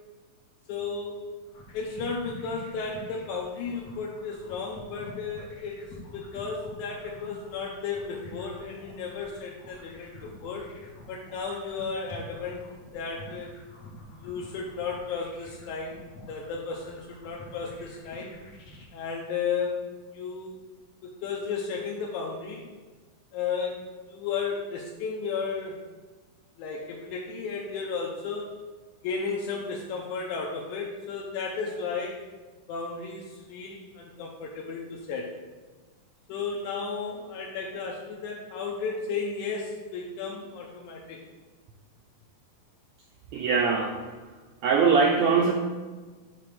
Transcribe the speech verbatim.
So it's not because that the boundary you put is wrong, but uh, it is because that it was not there before and you never set the limit before. But now you are adamant that uh, you should not cross this line, the other person should not cross this line, and uh, you, because you're setting the boundary, uh, you are risking your likability and you're also gaining some discomfort out of it. So that is why boundaries feel uncomfortable to set. So now I'd like to ask you that how did saying yes become automatic? Yeah, I would like to answer.